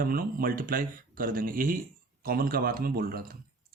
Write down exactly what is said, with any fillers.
हम लोग मल्टीप्लाई कर देंगे। यही कॉमन का बात मैं बोल रहा था।